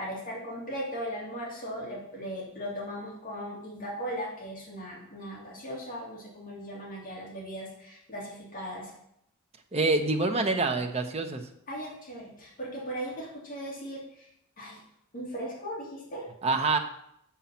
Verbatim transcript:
Para estar completo el almuerzo le- le- lo tomamos con Inca Kola, que es una, una gaseosa, no sé cómo les llaman allá las bebidas gasificadas. Eh, de igual manera, eh, gaseosas. Ah, ya, chévere. Porque por ahí te escuché decir, ay, ¿un fresco, dijiste? Ajá.